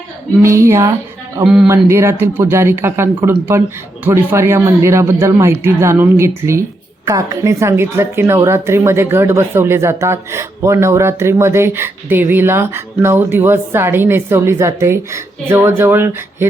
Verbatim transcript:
मी या मंदिरातील पुजारी काकांकडून पण थोडीफार या मंदिराबद्दल माहिती जाणून घेतली। काकाने सांगितलं की नवरात्रीमध्ये घट बसवले जातात व नवरात्रीमध्ये देवीला नऊ दिवस साडी नेसवली जाते। जवळजवळ हे